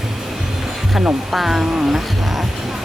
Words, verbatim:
ขนมปังนะคะ